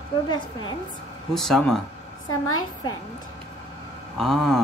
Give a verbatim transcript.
We're best friends. Who's Sama? Sama, my friend. Ah.